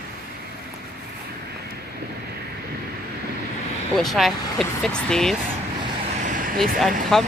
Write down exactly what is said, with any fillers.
Wish I could fix these. At least uncover.